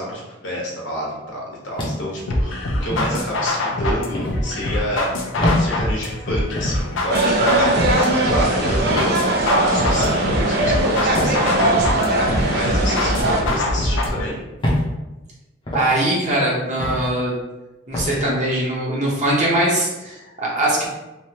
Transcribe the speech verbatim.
Acho que festa, balada e tal, e tal. Então, tipo, o que eu mais acabo escutando seria sertanejo de funk, assim. Aí, cara, no, no sertanejo, no, no funk é mais as que